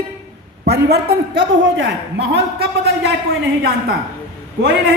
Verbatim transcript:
परिवर्तन कब हो जाए, माहौल कब बदल जाए, कोई नहीं जानता, कोई नहीं